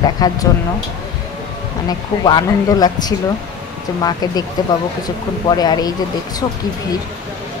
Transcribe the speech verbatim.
দেখার জন্য। মানে খুব আনন্দ লাগছিল যে মাকে দেখতে পাবো কিছুক্ষণ পরে। আর এই যে দেখছো কি ভিড়,